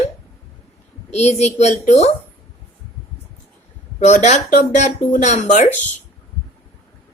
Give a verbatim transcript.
is equal to product of the two numbers